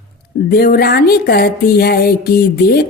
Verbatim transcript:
देवरानी कहती है कि देख